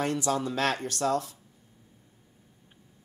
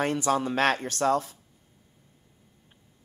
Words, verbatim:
lines on the mat yourself?